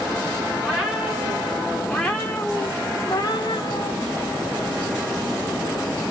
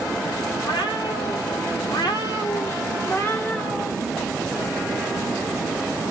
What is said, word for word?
(no speech)